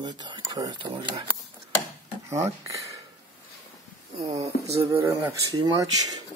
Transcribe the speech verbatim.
Tak to možná. Tak. Zabereme přijímač.